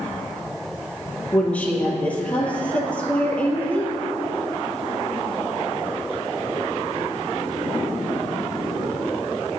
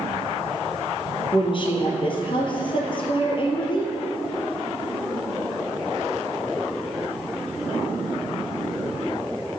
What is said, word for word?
Wouldn't she have this house? Said the squire angrily.